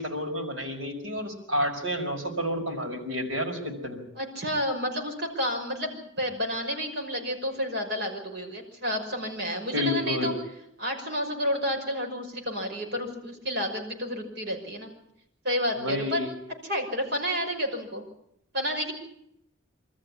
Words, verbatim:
करोड़ में बनाई गई थी और आठ सौ या नौ सौ करोड़ कमा के लिए थे यार उस पिक्चर में। अच्छा, मतलब उसका काम मतलब प- बनाने में ही कम लगे तो फिर ज्यादा लागत हो गई होगी। अच्छा, अब समझ में आया, मुझे लगा नहीं तो। बिल्कुल। आठ सौ नौ सौ करोड़ तो आजकल हर दूसरी कमा रही है, पर उस, उसकी लागत भी तो फिर उतनी रहती है ना। सही बात कह रहे हो, पर वही। अच्छा एक्टर है। फना याद है क्या तुमको? फना देखी?